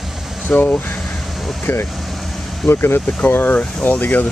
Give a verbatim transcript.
So, okay, looking at the car all together.